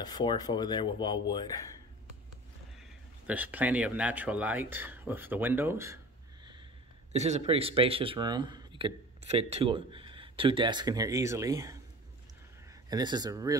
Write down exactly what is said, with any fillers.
The fourth over there with all wood. There's plenty of natural light with the windows. This is a pretty spacious room. You could fit two, two desks in here easily. And this is a really